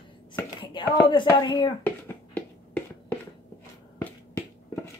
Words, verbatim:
See if I can get all this out of here.